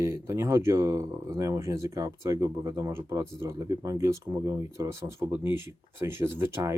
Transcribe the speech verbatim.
To nie chodzi o znajomość języka obcego, bo wiadomo, że Polacy coraz lepiej po angielsku mówią i coraz są swobodniejsi w sensie zwyczaju.